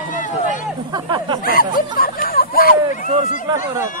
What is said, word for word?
Sur Supra